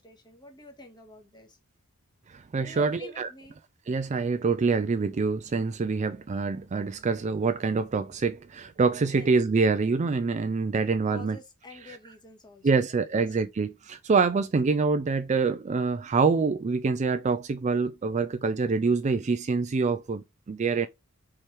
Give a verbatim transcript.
station. What do you think about this? Uh, Do you surely, agree uh, with me? yes, I totally agree with you. Since we have uh, uh, discussed uh, what kind of toxic toxicity is Yes. there, you know, in in that environment. Causes and their reasons also. Yes, uh, Yes. exactly. So I was thinking about that uh, uh, how we can say a toxic work, work culture reduce the efficiency of uh, their